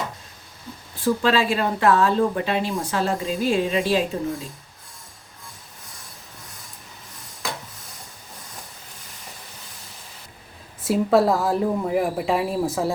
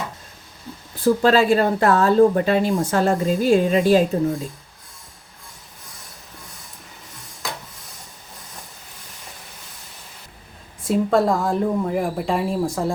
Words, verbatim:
ಸೂಪರಾಗಿರೋವಂಥ ಆಲೂ ಬಟಾಣಿ masala gravy ready ಆಯಿತು ನೋಡಿ. ಸಿಂಪಲ್ ಆಲೂ ಮ ಬಟಾಣಿ ಮಸಾಲ